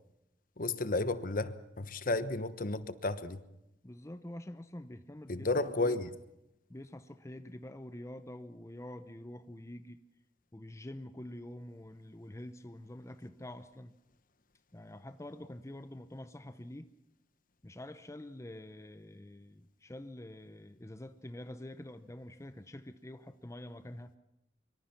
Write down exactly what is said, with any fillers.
وسط اللعيبة كلها مفيش لعيب بينط النطة بتاعته دي. بالظبط، هو عشان اصلا بيهتم، بيتدرب بيصحى كويس. بيصحى الصبح يجري بقى ورياضة، ويقعد يروح ويجي، وبالجيم كل يوم، وال- والهيلث ونظام الاكل بتاعه اصلا. يعني او حتى برضه كان في برضه مؤتمر صحفي ليه، مش عارف شال شال ازازات مياه غازيه كده قدامه، مش فاكر كانت شركه ايه، وحط ميه مكانها.